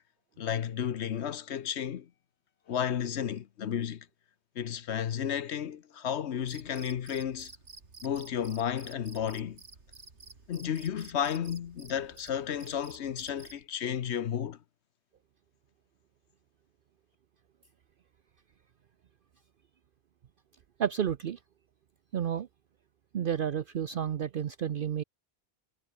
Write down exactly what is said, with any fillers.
like doodling or sketching while listening the music. It's fascinating how music can influence both your mind and body. And do you find that certain songs instantly change your mood? Absolutely. You know, there are a few songs that instantly make